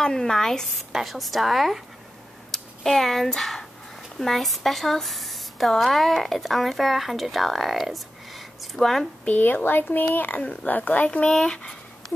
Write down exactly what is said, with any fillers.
on my special store, and my special store is only for a hundred dollars. So if you want to be like me and look like me,